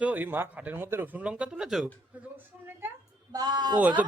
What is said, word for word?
এই মা খাটের মধ্যে রসুন লঙ্কা তুলেছো? রসুন এটা ও তো